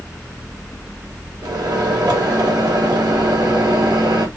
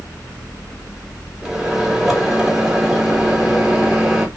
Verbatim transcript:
(no speech)